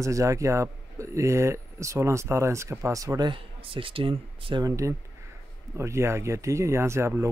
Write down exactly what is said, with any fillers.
से जाके आप ये सोलह सतारह इसका पासवर्ड है, सिक्सटीन सेवनटीन और ये आ गया। ठीक है, यहाँ से आप लोग